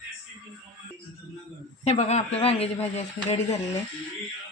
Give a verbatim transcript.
हे बघा आपल्या वांग्याची भाजी अशी रेडी झालेली आहे.